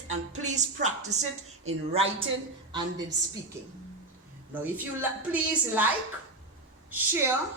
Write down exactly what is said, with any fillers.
And please practice it in writing and in speaking. Now, if you li- please like, share,